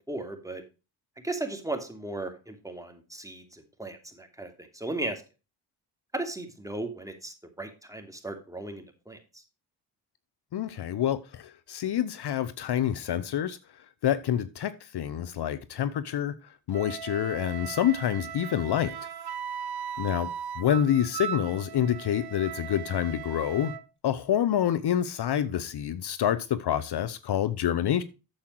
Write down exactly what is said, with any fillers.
before, but I guess I just want some more info on seeds and plants and that kind of thing. So let me ask you, how do seeds know when it's the right time to start growing into plants? Okay, well, seeds have tiny sensors that can detect things like temperature, moisture, and sometimes even light. Now, when these signals indicate that it's a good time to grow, a hormone inside the seeds starts the process called germination.